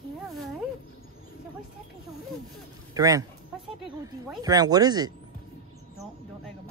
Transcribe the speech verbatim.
Yeah, right? Yeah, what's that big old thing? Duran. What's that big old D? What? Duran, what is it? Don't, don't let him.